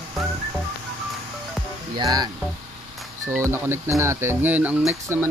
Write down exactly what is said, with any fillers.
Yan. So, na-connect na natin. Ngayon, ang next naman